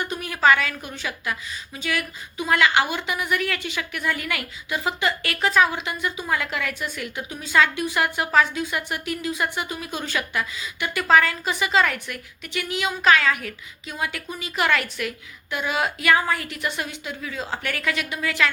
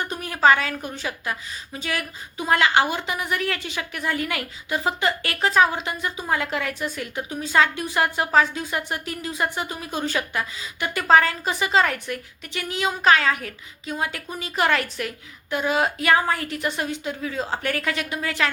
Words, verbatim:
तुम्ही हे पारायण करू शकता. म्हणजे तुम्हाला आवर्तन जरी याची शक्य झाली नाही तर फक्त एकच आवर्तन जर तुम्हाला करायचं असेल तर तुम्ही सात दिवसाचं, पाच दिवसाचं, तीन दिवसाचं तुम्ही करू शकता. तर ते पारायण कसं करायचंय, त्याचे नियम काय आहेत किंवा ते कुणी करायचंय, तर या माहितीचा सविस्तर व्हिडिओ आपल्या रेखा जगदंबे चॅनल